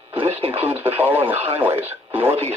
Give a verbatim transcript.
This includes the following highways: Northeast